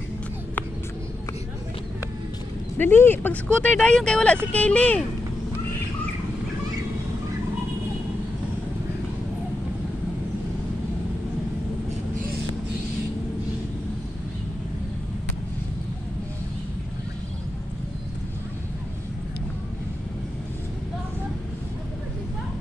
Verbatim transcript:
Dali, pag scooter dayon kay wala si Kaylee.